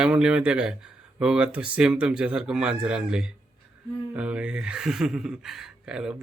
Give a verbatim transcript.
काय म्हणले माहितीये काय, हो तो सेम तुमच्यासारखं मांजर आणले काय